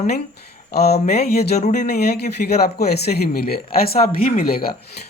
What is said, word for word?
Morning में ये ज़रूरी नहीं है कि फिगर आपको ऐसे ही मिले, ऐसा भी मिलेगा।